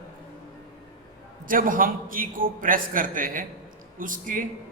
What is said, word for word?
जब हम की को प्रेस करते हैं उसके